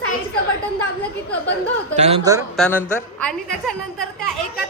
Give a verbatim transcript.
साईडचं button दाबलं की बंद होतं. त्यानंतर त्यानंतर आणि त्याच्यानंतर त्या एका